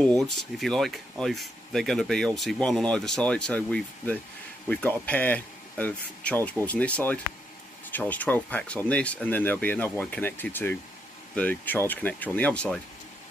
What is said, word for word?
boards, if you like. I've they're going to be obviously one on either side, so we've the we've got a pair of charge boards on this side to charge twelve packs on this, and then there'll be another one connected to the charge connector on the other side.